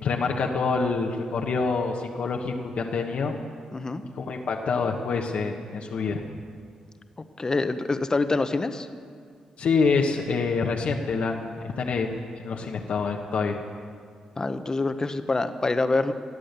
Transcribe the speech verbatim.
remarca todo el recorrido psicológico que han tenido Ujú. y cómo ha impactado después eh, en su vida. Ok, ¿está ahorita en los cines? Sí, es eh, reciente, la, está en, en los cines todavía. todavía. Ah, entonces yo creo que eso sí para, para ir a verlo.